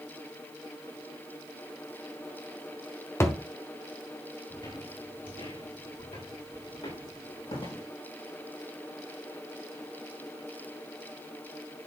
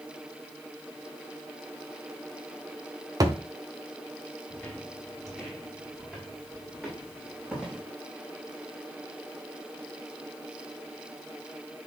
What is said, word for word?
(no speech)